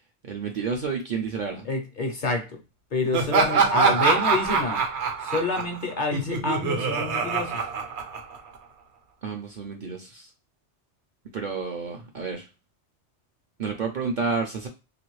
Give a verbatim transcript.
El mentiroso y quién dice la verdad. E- exacto. Pero solamente A B no dice nada. Solamente A dice ambos son mentirosos. Ambos son mentirosos. Pero, a ver. No le puedo preguntar, o sea,